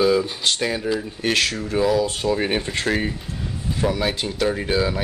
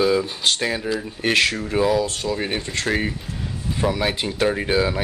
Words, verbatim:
a standard issue to all Soviet infantry from nineteen thirty to